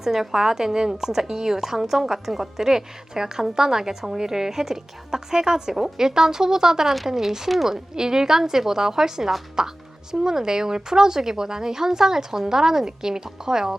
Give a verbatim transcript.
을 봐야 되는 진짜 이유, 장점 같은 것들을 제가 간단하게 정리를 해드릴게요. 딱 세 가지로. 일단 초보자들한테는 이 신문, 일간지보다 훨씬 낫다. 신문은 내용을 풀어주기보다는 현상을 전달하는 느낌이 더 커요.